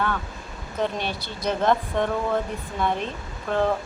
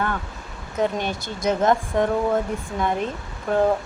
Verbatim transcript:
करण्याची जगात सर्व दिसणारी प्र